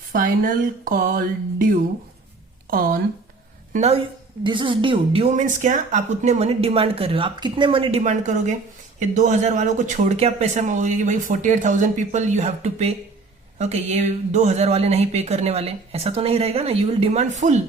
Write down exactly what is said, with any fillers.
final call due on, now this is due. due means क्या, आप उतने money demand कर रहे हो. आप कितने मनी डिमांड करोगे? ये दो हजार वालों को छोड़ के आप पैसा मांगोगे कि भाई forty eight thousand people you have to पे. ओके, ये दो हजार वाले नहीं पे करने वाले, ऐसा तो नहीं रहेगा ना. You will demand full.